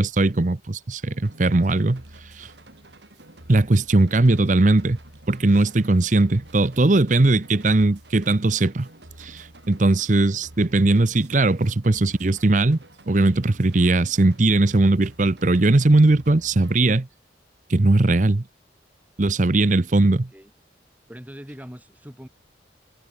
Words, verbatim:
estoy como, pues, no sé, enfermo o algo, la cuestión cambia totalmente porque no estoy consciente. Todo, todo depende de qué, tan, qué tanto sepa. Entonces, dependiendo así, claro, por supuesto, si yo estoy mal, obviamente preferiría sentir en ese mundo virtual, pero yo en ese mundo virtual sabría que no es real. Lo sabría en el fondo. Okay. Pero entonces, digamos, supongo